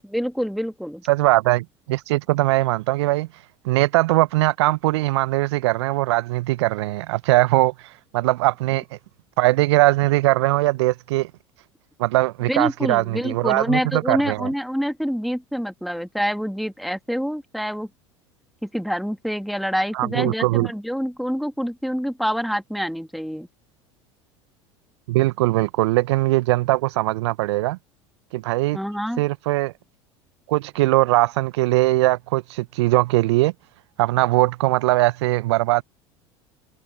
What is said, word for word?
बिल्कुल बिल्कुल। सच बात है। इस चीज को तो मैं ही मानता हूँ कि भाई नेता तो वो अपने काम पूरी ईमानदारी से कर रहे हैं, वो राजनीति कर रहे हैं। अब चाहे वो मतलब अपने फायदे की राजनीति कर रहे हो या देश के मतलब विकास की बिल्कुल राजनीति, वो बिल्कुल, उन्हें राजनीति तो तो कर उन्हें रहे हैं। उन्हें उन्हें सिर्फ जीत से मतलब है, चाहे वो जीत ऐसे हो, चाहे वो किसी धर्म से या लड़ाई से, हाँ चाहे बिल्कुल जैसे बिल्कुल। मर्जी हो, उनको उनको कुर्सी, उनकी पावर हाथ में आनी चाहिए। बिल्कुल बिल्कुल, लेकिन ये जनता को समझना पड़ेगा कि भाई हाँ हाँ। सिर्फ कुछ किलो राशन के लिए या कुछ चीजों के लिए अपना वोट को मतलब ऐसे बर्बाद